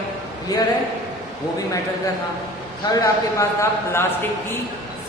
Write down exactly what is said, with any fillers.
Clear है, वो भी मेटल का था। थर्ड आपके पास था प्लास्टिक की